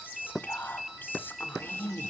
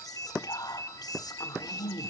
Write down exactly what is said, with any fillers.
Scream.